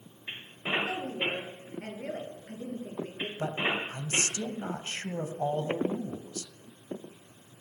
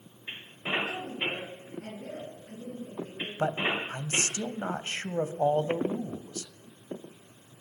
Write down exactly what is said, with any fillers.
But I'm still not sure of all the rules.